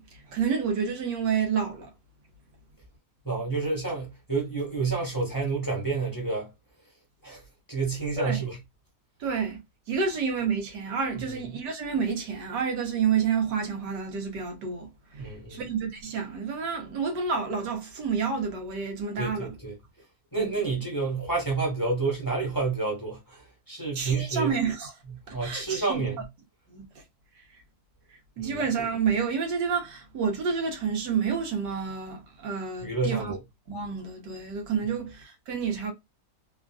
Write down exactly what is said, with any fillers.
可能我觉得就是因为老了，老就是像有有有向守财奴转变的这个这个倾向是吧？对，一个是因为没钱，二就是一个是因为没钱，二一个是因为现在花钱花的就是比较多，嗯，所以你就得想，说那我也不能老老找父母要对吧？我也这么大了。对对对，那那你这个花钱花的比较多，是哪里花的比较多？是平时上面啊吃上面。基本上没有，因为这地方我住的这个城市没有什么呃地方逛的，对，可能就跟你差